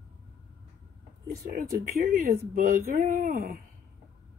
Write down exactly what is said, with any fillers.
You're such a curious bugger, huh?